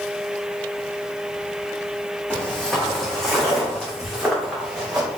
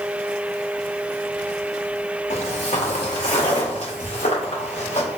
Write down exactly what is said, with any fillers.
(no speech)